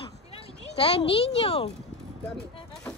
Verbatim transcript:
¡Qué niño!